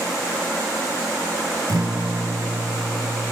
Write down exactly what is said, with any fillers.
(no speech)